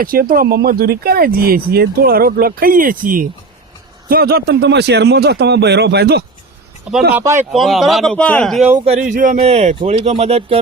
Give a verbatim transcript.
ક્ષેત્રોમાં મજૂરી કરે જઈએ છીએ, થોડો રોટલો ખાઈએ છીએ. જો જો તમે તમારા શહેરમાં જો તમે બહેરો ભાઈ જો. પણ બાપા એક કામ કરો, એવું કરીશું અમે, થોડી તો મદદ કરો.